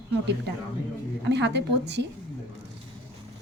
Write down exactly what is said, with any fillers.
মোটিভটা আমি হাতে পরছি।